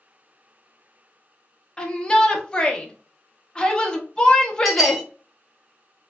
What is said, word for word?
I'm not afraid. I was born for this!